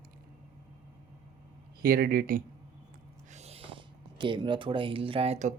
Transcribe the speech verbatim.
Heredity. Camera थोड़ा हिल रहा है तो